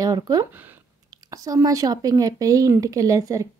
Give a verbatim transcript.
వరకు. సో మా షాపింగ్ అయిపోయి ఇంటికి వెళ్ళేసరికి